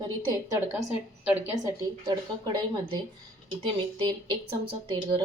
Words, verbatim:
तर इथे तडकासाठी तडक्यासाठी तडका कढईमध्ये इथे मी तेल एक चमचा तेल गरम